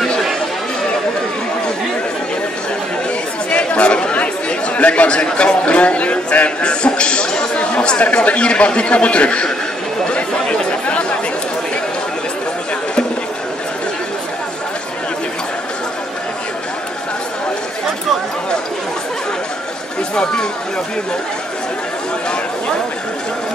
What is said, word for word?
Blijkbaar zijn Calambro en Fuchs wat sterker dan de Ieren, maar die komen terug. Is maar bier, ja, bier nog.